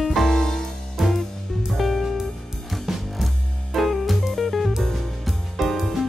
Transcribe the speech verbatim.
(no speech)